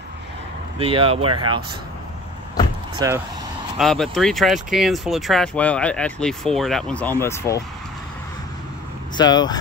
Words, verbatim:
the uh, warehouse. So, uh, but three trash cans full of trash. Well, actually four. That one's almost full. So